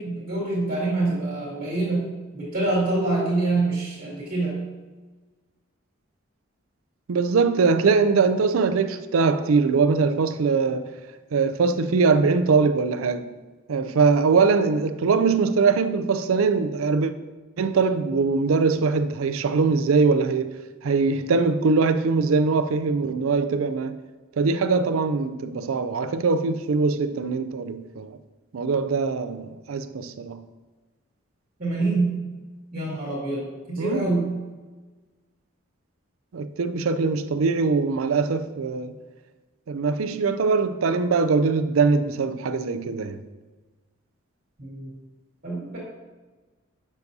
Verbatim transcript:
جودة التعليم هتبقى قليلة، بالتالي هتطلع جيل يعني مش قد كده. بالظبط، هتلاقي انت انت اصلا هتلاقيك شفتها كتير، اللي هو مثلا الفصل الفصل فيه أربعين طالب ولا حاجه. فاولا الطلاب مش مستريحين في الفصلين، أربعين طالب ومدرس واحد هيشرح لهم ازاي، ولا هي... هيهتم بكل واحد فيهم ازاي ان هو فهم وان هو يتابع معاه. فدي حاجه طبعا تبقى صعبه. وعلى فكره وفي فصول وصلت ثمانين طالب، فالموضوع ده ازمه الصراحه. ثمانين؟ يا نهار أبيض، كتير مم. قوي. كتير بشكل مش طبيعي، ومع الاسف ما فيش يعتبر التعليم بقى جودته اتدنت بسبب حاجة زي كده يعني.